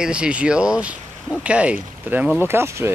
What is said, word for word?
This is yours, okay, but then we'll look after it.